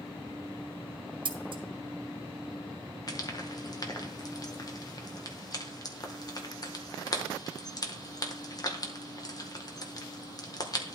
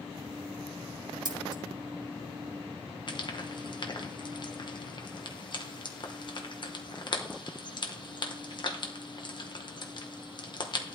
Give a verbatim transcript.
(no speech)